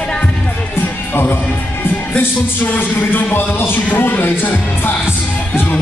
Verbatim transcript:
Alright. This one's always going to be done by the lottery coordinator, Pat.